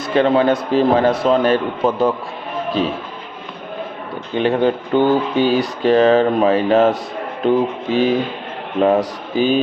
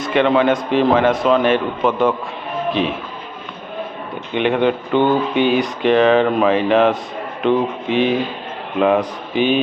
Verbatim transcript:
Square minus P minus one এর উৎপাদক কি? লেখা যাবে two P square minus two P plus P